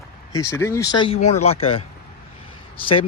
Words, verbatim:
He said, didn't you say you wanted like a seventy